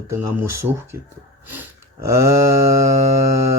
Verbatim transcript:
tengah musuh gitu. Uh,